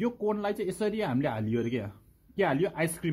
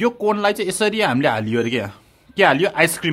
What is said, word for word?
यो कोनलाई चाहिँ यसरी हामीले हालियो अरे क्या के हालियो आइसक्रिम